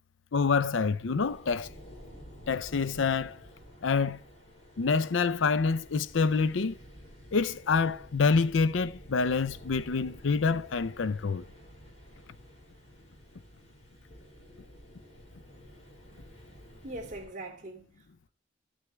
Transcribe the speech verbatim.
oversight, you know, tax taxation and national finance stability. It's a delicate balance between freedom and control. Yes, exactly.